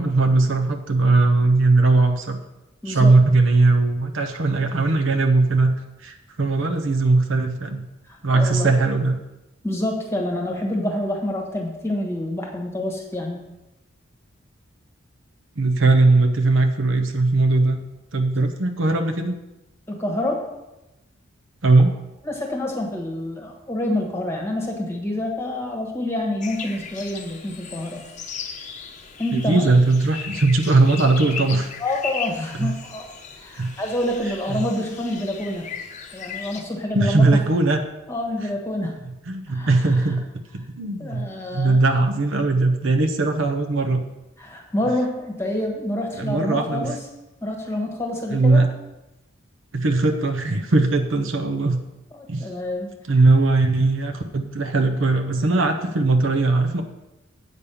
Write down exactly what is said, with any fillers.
الأخبار بصراحة بتبقى يعني روعة بصراحة. شعاب بالظبط. مرجانية وتعيش حوالين حوالين أجانب وكده. فالموضوع لذيذ ومختلف يعني، اه بالعكس والله الساحل وكده. بالظبط فعلا انا بحب البحر الاحمر اكتر بكتير من البحر المتوسط يعني. فعلا متفق معاك في الرأي بصراحة في الموضوع ده. طب جربت تروح القاهرة قبل كده؟ القاهره، أه. انا ساكن اصلا في ال- قريب من القاهره يعني، انا ساكن في الجيزه فعلى طول يعني ممكن اسبوعيا بكون في القاهره. انت؟ الجيزة أنت بتروح عشان تشوف أهرامات على طول طبعا. اه طبعا. عايز اقول لك ان الاهرامات بشوفها من البلكونه يعني، وانا الصبح كده مش لما اصحى. بلكونة. اه من البلكونه. ده, ده آه. عظيم قوي ده، ده نفسي أروح أهرامات مرة. مره انت ايه ما رحتش مرة الاهرامات واحدة بس. خالص؟ ما رحتش الاهرامات خالص قبل كده؟ الم- في الخطة في الخطة إن شاء الله. تمام. إن هو يعني آخد رحلة للقاهرة، بس أنا قعدت في المطرية، عارف